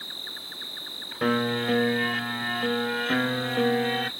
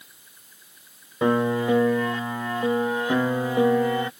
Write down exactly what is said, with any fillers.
(no speech)